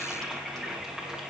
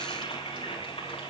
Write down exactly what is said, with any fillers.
(no speech)